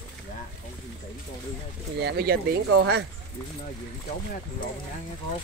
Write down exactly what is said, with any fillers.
Dạ, con xin tiễn cô đi ha. Dạ, bây giờ tiễn cô ha. Chuyện, chuyện trốn ha, thường lộn nha nghe cô.